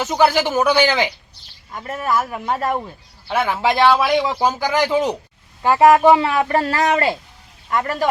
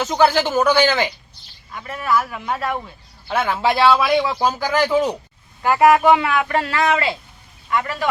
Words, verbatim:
તો શું કરશે તું મોટો થઈને? હવે આપણે હાલ રમવા જવું છે. અરે રમવા જવા વાળી કોમ કર રહે થોડું. કાકા કોમ આપણે ના આવડે, આપણે તો